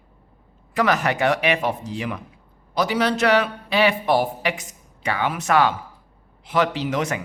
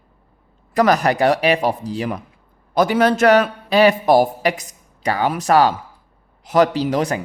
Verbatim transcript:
今日係計咗 f of 二啊嘛，我點樣將 f of x 減三可以變到成